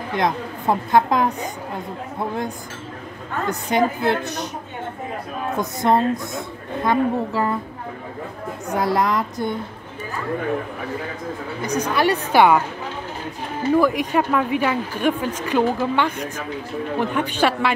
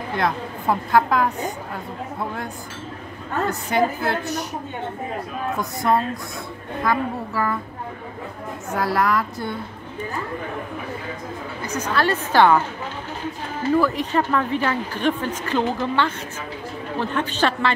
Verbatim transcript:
ja, von Papas, also Pommes, Sandwich, Croissants, Hamburger, Salate. Es ist alles da. Nur ich habe mal wieder einen Griff ins Klo gemacht und habe statt meiner